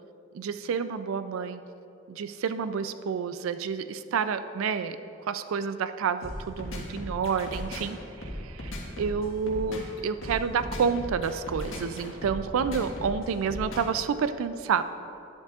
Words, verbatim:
de ser uma boa mãe, de ser uma boa esposa, de estar, né, com as coisas da casa tudo muito em ordem, enfim, eu eu quero dar conta das coisas. Então, quando eu ontem mesmo eu estava super cansada.